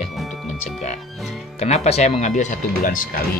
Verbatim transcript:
untuk mencegah. Kenapa saya mengambil satu bulan sekali?